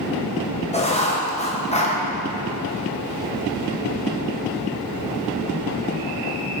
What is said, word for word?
(no speech)